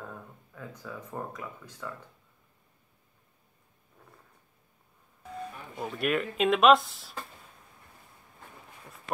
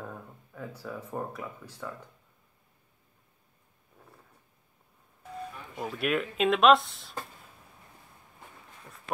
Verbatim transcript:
Uh, at uh, four o'clock we start. All the gear in the bus.